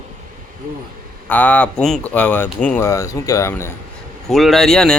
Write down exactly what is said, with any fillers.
આ ભૂમ શું કહેવાય અમને ફૂલડા રહ્યા ને